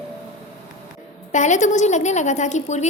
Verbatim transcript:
पहले तो मुझे लगने लगा था कि पूर्वी